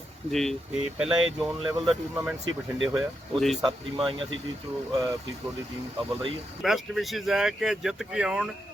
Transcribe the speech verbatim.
ਜੀ। ਤੇ ਪਹਿਲਾਂ ਇਹ ਜ਼ੋਨ ਲੈਵਲ ਦਾ ਟੂਰਨਾਮੈਂਟ ਸੀ ਬਠਿੰਡੇ ਹੋਇਆ, ਉਹਦੇ ਸੱਤ ਟੀਮਾਂ ਆਈਆਂ ਸੀ, ਜਿਸ ਚੋਂ ਫਰੀਦਕੋਟ ਦੀ ਟੀਮ ਅਵਲ ਰਹੀ ਹੈ। ਬੈਸਟ ਵਿਸ਼ੇਸ ਹੈ ਕਿ ਜਿੱਤ ਕੇ ਆਉਣ